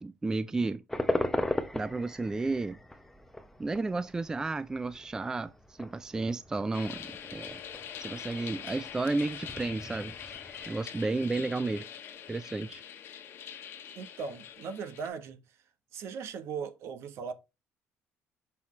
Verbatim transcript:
meio que dá pra você ler. Não é aquele negócio que você, ah, que negócio chato, sem paciência e tal, não. É, você consegue, a história meio que te prende, sabe? Negócio bem, bem legal mesmo, interessante. Então, na verdade, você já chegou a ouvir falar